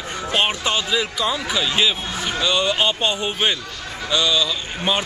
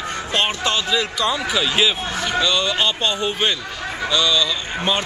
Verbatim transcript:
պարտադրել կամքը եւ ապահովել